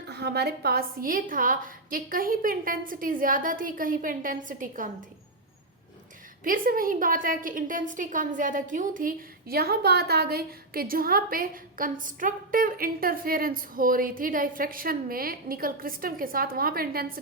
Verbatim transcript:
हमारे पास ये था कि कहीं पे इंटेंसिटी ज़्यादा थी, कहीं पे इंटेंसिटी कम थी। फिर से वही बात है कि इंटेंसिटी कम ज़्यादा क्यों थी। यहाँ बात आ गई कि जहाँ पे कंस्ट्रक्टिव इंटरफेरेंस हो रही थी डाइफ्रैक्शन में निकल क्रिस्टल के साथ, वहाँ पे इंटेंसिटी